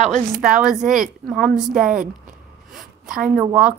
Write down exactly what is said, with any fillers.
That was, that was it. Mom's dead. Time to walk